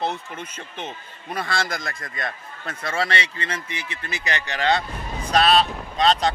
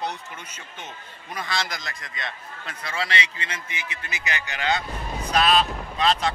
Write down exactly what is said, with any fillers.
पाऊस पडू शकतो म्हणून हा अंदाज लक्षात घ्या. पण सर्वांना एक विनंती आहे की तुम्ही काय करा, सहा पाच